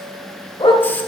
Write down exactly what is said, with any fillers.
Oops.